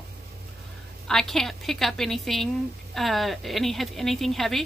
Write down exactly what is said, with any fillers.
I can't pick up anything, uh, any anything heavy.